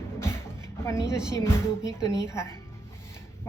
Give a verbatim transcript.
วันนี้จะชิมดูพริกตัวนี้ค่ะ